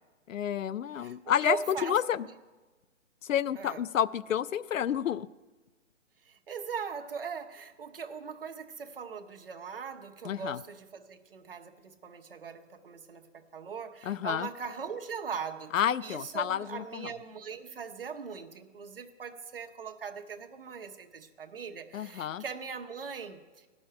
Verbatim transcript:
É uma O que eu aliás, continua faço se sendo um ta um hã. salpicão sem frango. Exato, é. O que uma coisa que você falou do gelado, que eu Aham. gosto de fazer aqui em casa, principalmente agora que tá começando a ficar calor, é o Aham. macarrão gelado, Ah, que então, isso salada de a minha macarrão. mãe fazia muito, inclusive pode ser colocado aqui até como uma receita de família, que Aham. a minha mãe